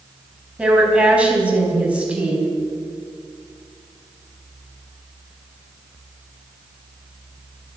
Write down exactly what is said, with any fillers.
There were ashes in his teeth.